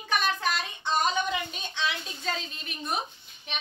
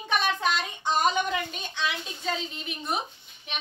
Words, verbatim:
colour sorry all over అండి antique zari weaving